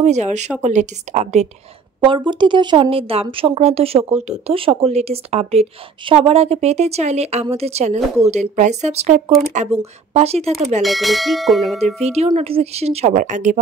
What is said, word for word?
কমে যাওয়ার সকল লেটেস্ট আপডেট, পরবর্তীতেও স্বর্ণের দাম সংক্রান্ত সকল তথ্য, সকল লেটেস্ট আপডেট সবার আগে পেতে চাইলে আমাদের চ্যানেল গোল্ডেন প্রাইস সাবস্ক্রাইব করুন এবং পাশে থাকা বেল আইকনে ক্লিক করুন আমাদের ভিডিও নোটিফিকেশন সবার আগে